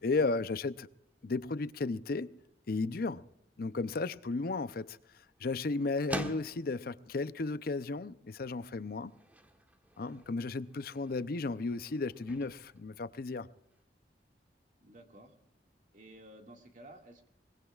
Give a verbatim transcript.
et heu, j'achète des produits de qualité et ils durent. Donc comme ça, je pollue moins, en fait. J'achète il m'est arrivé aussi de faire quelques occasions et ça, j'en fais moins, hein. Comme j'achète peu souvent d'habits, j'ai envie aussi d'acheter du neuf, de me faire plaisir. D'accord et heu, dans ces cas-là, est-ce